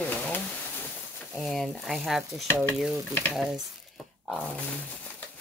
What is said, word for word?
And I have to show you because um,